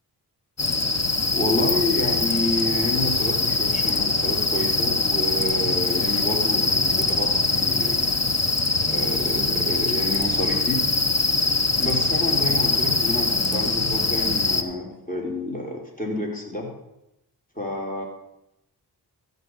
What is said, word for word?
والله يعني هنا مرتبات مش وحشة، مرتبات كويسة، ويعني برضه بتغطي آه، يعني مصاريفي. بس أنا زي ما قلت لك إن أنا بنزل بارت تايم في ال في تمبريكس ده. ف